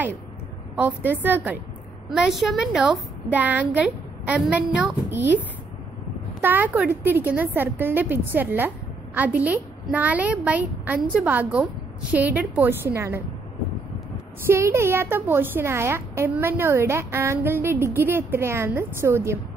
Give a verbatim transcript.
five of the circle. Measurement of the angle M N O is താഴെ കൊടുത്തിരിക്കുന്ന സർക്കിളിന്റെ പിക്ചറിൽ അതിലെ നാല് ബൈ അഞ്ച് ഭാഗവും ഷെയ്ഡഡ് പോർഷൻ ആണ്. ഷെയ്ഡ് ചെയ്യാത്ത പോർഷനായ എം എൻ ഒയുടെ ആംഗിളിന്റെ ഡിഗ്രി എത്രയാണെന്ന് ചോദ്യം.